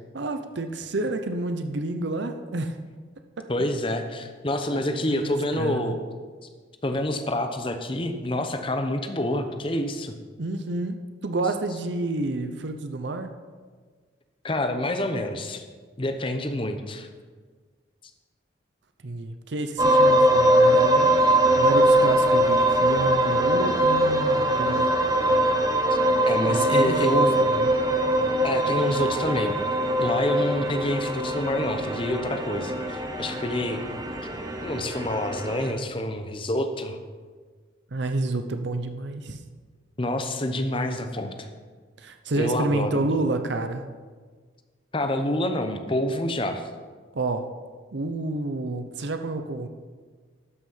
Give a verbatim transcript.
Ah, tem que ser aquele monte de gringo lá. Pois é. Nossa, mas aqui, eu tô Os vendo, caras. tô vendo os pratos aqui. Nossa, cara, muito boa. Que isso? Uhum. Tu gosta de frutos do mar? Cara, mais ou menos. Depende muito. Entendi. Porque esse que você tinha me falado, né? A maioria dos pratos que eu vi aqui é no Peru e no Equador. É, mas e- Tem frutos do eu. mar? É, tem uns outros também. Lá eu não peguei frutos do mar, não. Peguei outra coisa. Acho que peguei. Não lembro se foi uma lasanha, se foi um risoto. Ah, risoto é bom demais. Nossa, demais da conta. Você já Eu experimentou adoro. lula, cara? Cara, lula não. Polvo já. Ó, o... você já comeu com